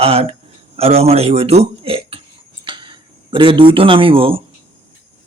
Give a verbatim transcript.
আঠ আৰু আমাৰ আহিব এইটো এক। গতিকে দুইটো নামিব